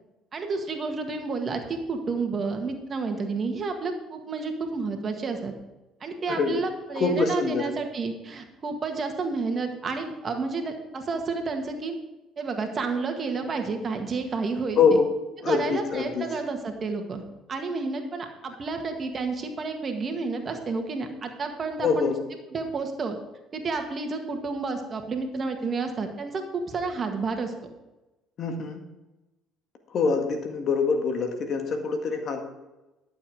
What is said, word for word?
आणि दुसरी गोष्ट तुम्ही बोललात, की कुटुंब, मित्र-मैत्रिणी हे आपलं खूप म्हणजे खूप महत्त्वाचे असतात आणि ते अरे वाह! आपल्याला खूपच प्रेरणा सुंदर. देण्यासाठी खूपच जास्त मेहनत आणि अ, म्हणजे न असं असतं ना त्यांचं, की हे बघा चांगलं केलं पाहिजे काय जे काही होईल हो, ते. हो. ते करायला अगदीच, प्रयत्न अगदीच. करत असतात ते लोकं आणि मेहनत पण आपल्याप्रती त्यांची पण एक वेगळी मेहनत असते, हो की नाही? आतापर्यंत हो, आपण हो. जिथे कुठे पोहोचतो, तिथे आपली जो कुटुंब असतं, आपले मित्र असतात, त्यांचा खूप सारा हातभार असतो. हं, हं. हो, अगदी तुम्ही बरोबर बोललात, की त्यांचा कुठेतरी हात